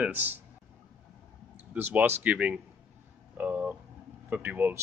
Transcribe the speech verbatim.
This this was giving uh, fifty volts.